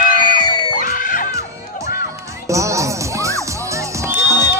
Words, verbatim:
ได้